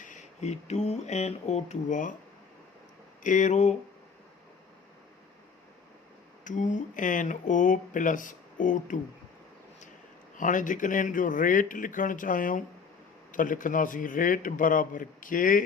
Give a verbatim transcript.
ഈ to N O two ആ arrow to N O plus O two. हाँ जेकर जो रेट लिखण चाहियूं तो लिखंदासीं रेट बराबर के